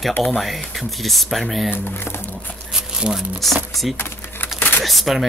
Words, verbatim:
Got all my completed Spider-Man ones. See? Spider-Man